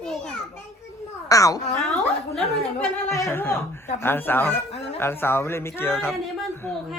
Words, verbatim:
ปูค่ะอ้าวอ้าวแล้วหนูจะเป็นอะไรอะลูกหลานสาวหลานสาวไม่เลยไม่เกี่ยวครับอันนี้บ้านปูค่ะ